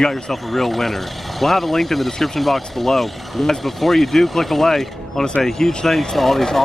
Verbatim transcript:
You got yourself a real winner. We'll have a link in the description box below. Guys, before you do click away, I want to say a huge thanks to all these